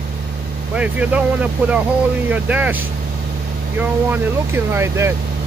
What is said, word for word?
But if you don't want to put a hole in your dash, you don't want it looking like that,